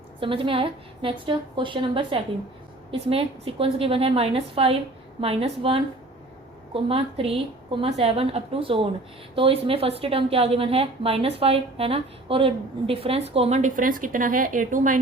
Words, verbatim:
समझ में आया। नेक्स्ट क्वेश्चन नंबर सेकंड, इसमें सीक्वेंस गिवन है minus five, minus one, comma three, coma seven up to so on. तो इसमें फर्स्ट टर्म क्या गिवन है, माइनस फाइव है ना, और डिफरेंस, कॉमन डिफरेंस कितना है, ए टू माइनस